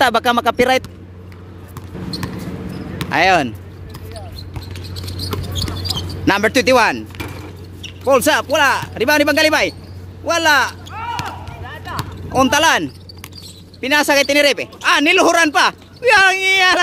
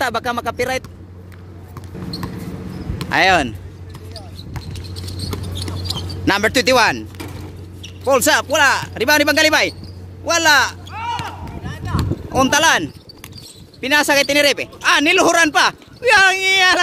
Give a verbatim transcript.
bata, baka makapiright. Ayun. Number twenty-one. Pulls up, wala. Rebound ni Banggalibay. Wala. Untalan. Pinasa kay Tenerife. Ah, niluhuran pa. Yang iya.